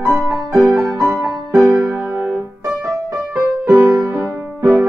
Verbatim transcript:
(no speech)